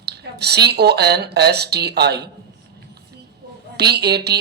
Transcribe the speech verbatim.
C O N S T I P A T